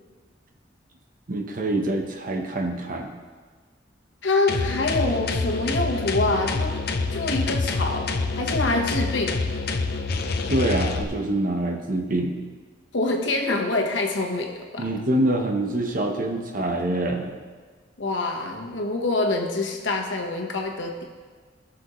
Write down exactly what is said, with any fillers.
你可以再猜看看。它还有什么用途啊？就一个草，还是拿来治病？对啊，就是拿来治病。我天哪，我也太聪明了吧！你真的很是小天才耶！哇，如果冷知识大赛，我应该会得第